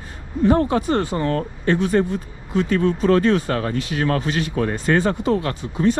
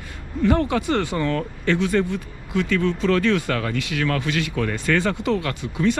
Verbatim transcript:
なおかつそのエグゼクティブプロデューサーが西島藤彦で制作統括組